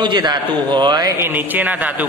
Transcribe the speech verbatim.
જે ધાતુ હોય એ નીચેના ધાતુ